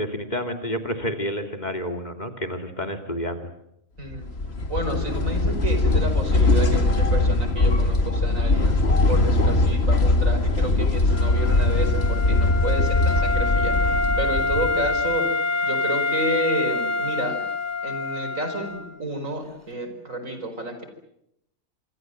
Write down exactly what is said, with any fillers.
Definitivamente yo preferiría el escenario uno, ¿no? Que nos están estudiando. Bueno, si tú me dices que existe la posibilidad de que muchas personas que yo conozco sean aliens, porque su así bajo un traje, creo que mi exnovio era una de esas, porque no puede ser tan sangre fría. Pero en todo caso, yo creo que, mira, en el caso uno, eh, repito, ojalá que